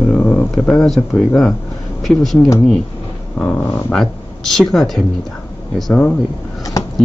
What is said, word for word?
이렇게 빨간색 부위가 피부 신경이 어, 마취가 됩니다. 그래서